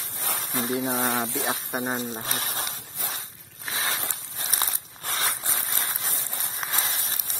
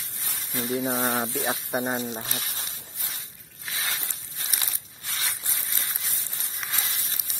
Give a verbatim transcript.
Hindi na biak tanan lahat.